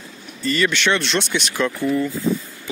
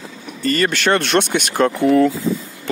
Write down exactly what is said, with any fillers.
И обещают жесткость, как у